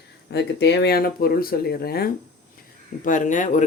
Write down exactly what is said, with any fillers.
அதுக்கு தேவையான பொருள் சொல்லிடுறேன். பாருங்கள், ஒரு